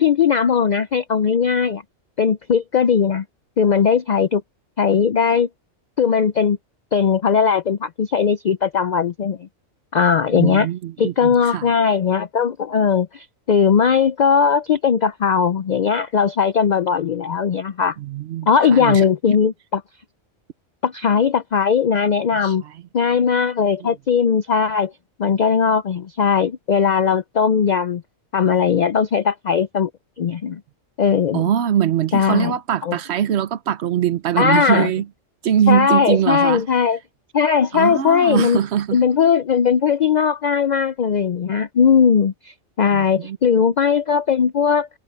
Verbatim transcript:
ที่ที่น้ำมองนะให้เอาง่ายๆอ่ะเป็นพริกก็ดีนะคือมันได้ใช้ทุกใช้ได้คือมันเป็นเป็นเขาเรียกอะไรเป็นผักที่ใช้ในชีวิตประจำวันใช่ไหมอ่าออืย่างเงี้ยมพริกก็งอกค่ะง่ายอย่างเงี้ยก็เออหรือไม่ก็ที่เป็นกะเพราอย่างเงี้ยเราใช้กันบ่อยๆอยู่แล้วอย่างเงี้ยค่ะอืมอ๋ออีกอย่างหค่ะอย่างนึ่งคือตะตะไคร้ตะไคร้นะแนะนตะไคร้ำง่ายมากเลยแค่จิ้มใช่มันก็งอกแล้วใช่เวลาเราต้มยำทำอะไรเงี้ยต้องใช้ตะไคร้เสมออย่างเงี้ยนะเอออ๋อเหมือนเหมือนที่ใช่เขาเรียกว่าปักตะไคร้คือเราก็ปักลงดินไปแบอ่บนั้นเลยาจริงใช่จริงๆเหรอใช่คะใช่ใช่อ๋อ ใช่ใช่มันมันเป็นพืชมันเป็นพืชที่งอกง่ายมากเลยอย่างเงี้ยอืมใช่ อืมหรือไม่ก็เป็นพวก